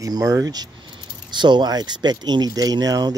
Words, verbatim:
emerge. So I expect any day now